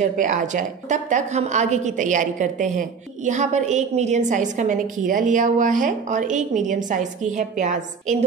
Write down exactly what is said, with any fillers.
पे आ जाए। तब तक हम आगे की तैयारी करते हैं। यहाँ पर एक मीडियम साइज का मैंने खीरा लिया हुआ है और एक मीडियम साइज की है प्याज। इन